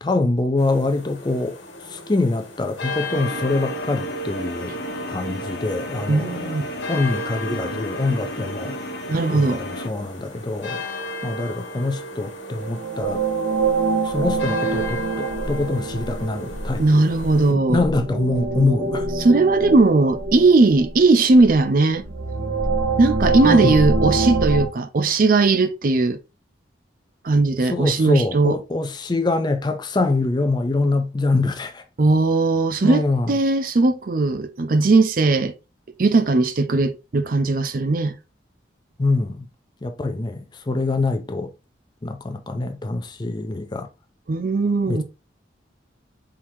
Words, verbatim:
多分僕は割とこう好きになったらとことんそればっかりっていう感じで、あのうん。本に限らず音楽でもなるほど。映画でもそうなんだけど、まあ、誰かこの人って思ったらその人のことをと、と、とことん知りたくなるタイプなるほなんど。だと思う。思う。それはでもいい、いい趣味だよね。なんか今で言う推しというか、推しがいるっていう感じで、推そうしの人。そう、お推しがね、たくさんいるよ、もういろんなジャンルで。おー、それっうん。てすごくなんか人生豊かにしてくれる感じがするね。うん、やっぱりね、それがないとなかなかね、楽しみがうー見ん。